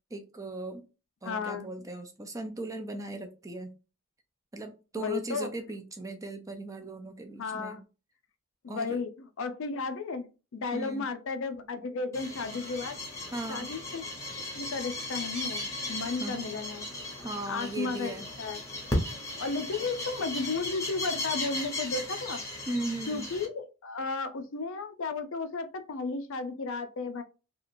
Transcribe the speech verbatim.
एक अ, अ, क्या हाँ, बोलते हैं उसको, संतुलन बनाए रखती है, मतलब दोनों वही तो। चीजों के बीच में, दिल परिवार दोनों के बीच में। हाँ, और वही। और फिर याद है डायलॉग हम्म। मारता है जब अजय देवगन शादी के बाद, हाँ। शादी सिर्फ जिस्म का रिश्ता नहीं है, मन का हाँ। मिलन है, हाँ ये आत्मा भी का है। रिश्ता है। और लेकिन फिर उसको मजबूर भी क्यों करता है बोलने को, देखा था? हम्म। क्योंकि आ, उसमें ना क्या बोलते हैं, उसे लगता है पहली शादी की रात है भाई,